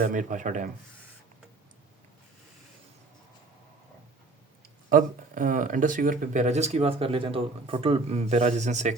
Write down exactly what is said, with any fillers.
Damage भाषा dam. अब Indus river पे बैराजेस की बात कर लेते हैं। तो टोटल बैराजेस हैं सिक्स।